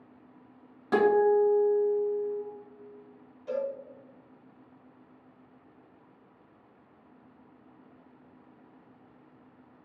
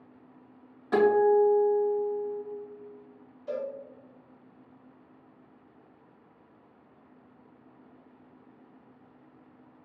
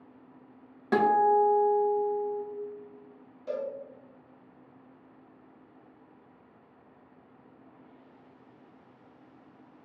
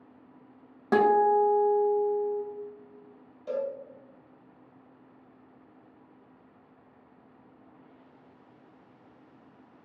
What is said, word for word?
(no speech)